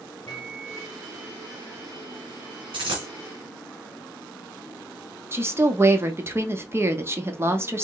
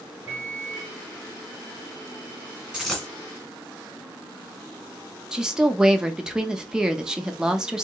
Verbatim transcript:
She still wavered between the fear that she had lost her